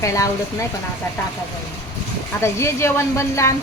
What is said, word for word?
टाकायला आवडत नाही, पण आता टाका जाईल. आता जे जेवण बनलं